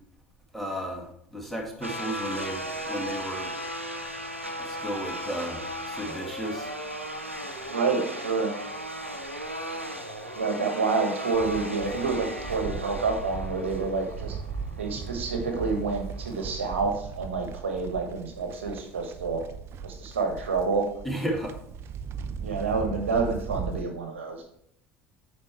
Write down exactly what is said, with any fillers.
uh, the Sex Pistols when they when they were still with uh, Sid Vicious. Right, sure. Like that while tour they did, I think it was like before they broke up on, where they were like just, they specifically went to the South and like played like in Texas just to, just to start trouble. Yeah. Yeah, that would have been, that would have been fun to be at one of those.